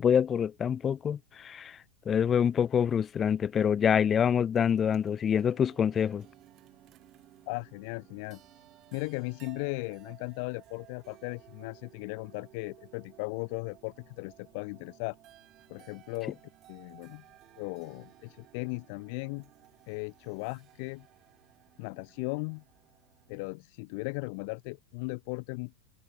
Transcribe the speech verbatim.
podía correr tampoco. Entonces fue un poco frustrante, pero ya ahí le vamos dando, dando, siguiendo tus consejos. Ah, genial, genial. Mira que a mí siempre me ha encantado el deporte, aparte del gimnasio, te quería contar que he practicado algunos otros deportes que tal vez te puedan interesar. Por ejemplo, Sí. eh, bueno, yo he hecho tenis también, he hecho básquet, natación, pero si tuviera que recomendarte un deporte